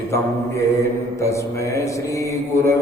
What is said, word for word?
तं ये तस्मै श्री गुरवे